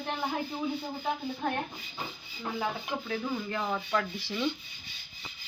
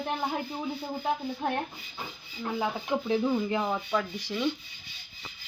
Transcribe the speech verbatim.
त्याला हायची ओली सगळं टाकलं खाया. म्हणलं आता कपडे धुवून घ्यावा पाठदिशीने.